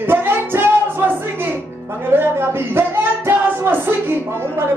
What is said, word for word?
The angels were singing. The angels were singing.